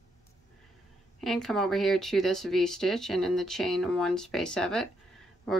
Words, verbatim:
And come over here to this V-stitch, and in the chain one space of it, we're